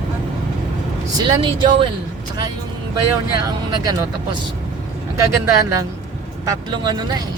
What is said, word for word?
Sila ni Joel, saka yung bayaw niya ang nagano, tapos ang kagandahan lang, tatlong ano na eh,